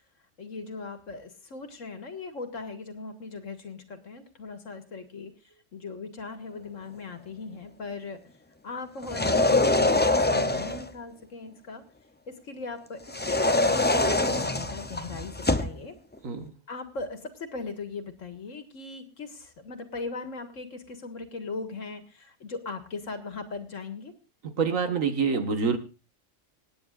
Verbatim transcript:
ये जो आप सोच रहे हैं ना, ये होता है कि जब हम अपनी जगह चेंज करते हैं तो थोड़ा-सा इस तरह की जो विचार है वो दिमाग में आते ही हैं। पर आप हौसला निकाल सकें इसका, इसके लिए आप इस गहराई से बताइए। हुँ। आप सबसे पहले तो ये बताइए कि किस मतलब परिवार में आपके किस-किस उम्र के लोग हैं जो आपके साथ वहाँ पर जाएँगे? परिवार में देखिए बुजुर्ग